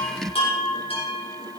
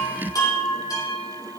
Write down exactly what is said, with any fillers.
(no speech)